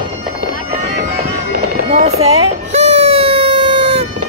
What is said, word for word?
No sé.